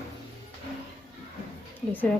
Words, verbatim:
বেশি